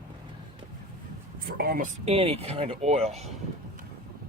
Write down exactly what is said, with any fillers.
for almost any kind of oil.